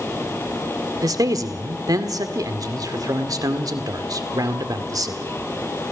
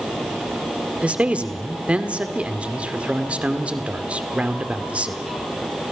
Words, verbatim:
Vespasian then set the engines for throwing stones and darts round about the city.